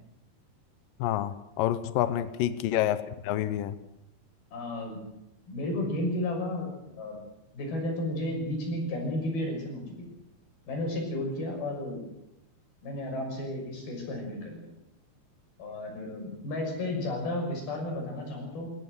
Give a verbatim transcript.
हाँ, और उसको आपने ठीक किया या फिर अभी भी है? अ, मेरे को गेम के अलावा अ, देखा जाए तो मुझे बीच में कैमलिन की भी एडिक्शन हो चुकी थी। मैंने उसे क्योर किया और मैंने आराम से इस फेज को हैंडल कर लिया। और अ, मैं इस पे ज़्यादा विस्तार में बताना चाहूँ तो